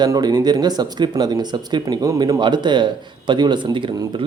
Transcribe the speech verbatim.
சேனலோட இணைந்திருங்க. சப்ஸ்கிரைப் பண்ணாதீங்க, சப்ஸ்கிரைப் பண்ணிக்கோங்க. மீண்டும் அடுத்த பதிவில் சந்திக்கிற நண்பர்கள்.